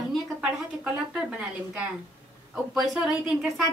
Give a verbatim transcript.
इन्हें के पढ़ा के कलेक्टर बना लेम का और पैसा रही तो इनके साथ